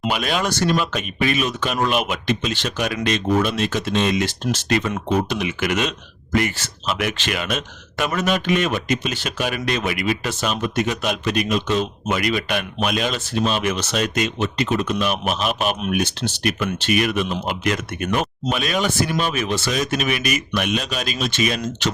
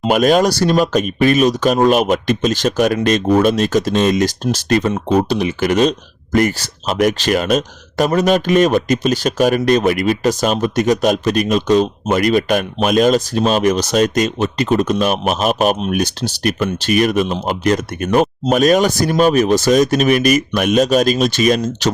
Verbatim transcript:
Malayala cinema കൈപ്പിടിയിൽ ഒതുക്കാനുള്ള വട്ടിപ്പലിശക്കാരന്റെ ഗൂഢനീക്കത്തിന് Liston Stephen കൂട്ടുനിൽക്കരുത്, please, അപേക്ഷയാണ്. തമിഴ്നാട്ടിലെ വട്ടിപ്പലിശക്കാരന്റെ വഴിവിട്ട സാമ്പത്തിക താൽപര്യങ്ങൾക്ക് വഴിവെട്ടാൻ മലയാള സിനിമാ വ്യവസായത്തെ ഒറ്റിക്കൊടുക്കുന്ന മഹാപാപം ലിസ്റ്റൺ സ്റ്റീഫൻ ചെയ്യരുതെന്നും അഭ്യർത്ഥിക്കുന്നു. മലയാള സിനിമാ വ്യവസായത്തിനു വേണ്ടി നല്ല കാര്യങ്ങൾ ചെയ്യാൻ